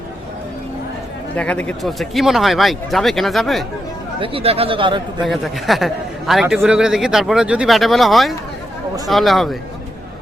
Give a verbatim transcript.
দেখা দেখি চলছে। কি মনে হয় ভাই, যাবে কেনা যাবে? দেখি দেখা যাক, আর একটু দেখা যাক, আর একটু ঘুরে ঘুরে দেখি, তারপরে যদি ব্যাটেবল হয় তাহলে হবে।